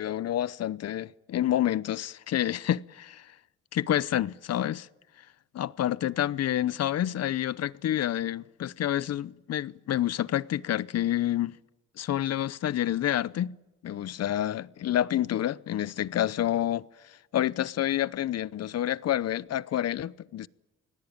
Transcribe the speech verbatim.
a uno bastante en momentos que, que cuestan, ¿sabes? Aparte también, ¿sabes? Hay otra actividad de, pues que a veces me, me gusta practicar que son los talleres de arte. Me gusta la pintura. En este caso, ahorita estoy aprendiendo sobre acuarela, acuarela.